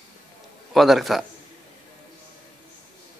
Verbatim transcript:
waad aragtaa